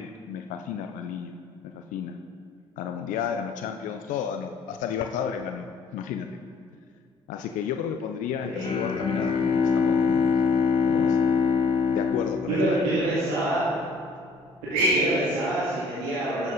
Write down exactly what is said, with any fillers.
Me fascina Ronaldinho, me fascina. Ganó Mundial, ganó Champions, todo, hasta Libertadores ganó, imagínate. Así que yo creo que pondría en tercer lugar también a de acuerdo con él.